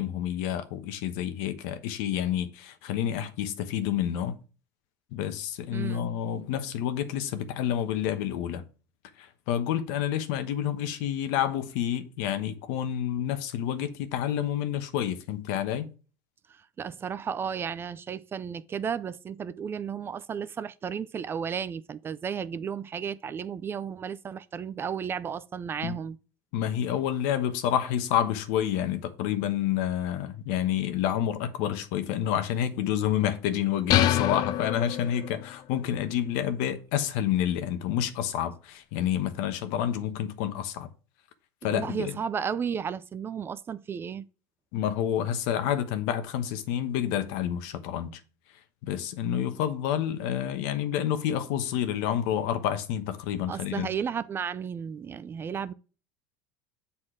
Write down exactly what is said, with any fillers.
هم إياه أو إشي زي هيك، إشي يعني خليني أحكي يستفيدوا منه، بس امم إنه بنفس الوقت لسه بتعلموا باللعبة الأولى. فقلت أنا ليش ما أجيب لهم إشي يلعبوا فيه، يعني يكون بنفس الوقت يتعلموا منه شوي. فهمتي علي؟ لا الصراحة اه يعني انا شايفة ان كده، بس انت بتقول ان هم اصلا لسه محتارين في الاولاني، فانت ازاي هتجيب لهم حاجة يتعلموا بيها وهم لسه محتارين باول لعبة اصلا معاهم؟ ما هي أول لعبة بصراحة هي صعبة شوي، يعني تقريبا آه، يعني لعمر أكبر شوي، فإنه عشان هيك بجوز هم محتاجين وقت بصراحة. فأنا عشان هيك ممكن أجيب لعبة أسهل من اللي عندهم، مش أصعب. يعني مثلا الشطرنج ممكن تكون أصعب، فلا لا هي ب- صعبة قوي على سنهم اصلا، في ايه؟ ما هو هسا عادة بعد خمس سنين بيقدر يتعلموا الشطرنج، بس إنه يفضل آه، يعني لأنه في أخوه الصغير اللي عمره أربع سنين تقريبا، اصل خلينا. هيلعب مع مين؟ يعني هيلعب